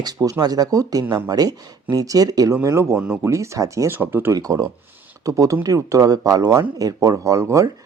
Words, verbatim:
Next প্রশ্ন আছে দেখো তিন নম্বরে, নিচের এলোমেলো বর্ণগুলি সাজিয়ে শব্দ তৈরি করো। তো প্রথমটির উত্তর হবে পালোয়ান, এরপর হলঘর,